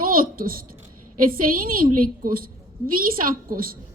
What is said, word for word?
lootust, et see inimlikkus, viisakus